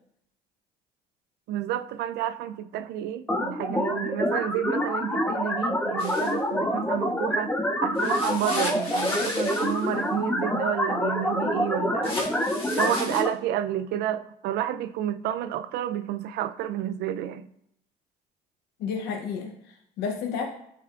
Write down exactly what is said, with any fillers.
بالظبط. فانت عارفه انت بتاكلي ايه، حاجه مثلا زيت مثلا انت بتقلبيه مثلا مفتوحه، مثلا بره هم راكنين الزيت ده ولا بيعملوا بيه ايه، ولا لو واحد قلب فيه قبل كده، فالواحد بيكون مطمن اكتر وبيكون صحي اكتر بالنسبه له يعني. دي حقيقة. بس تعرف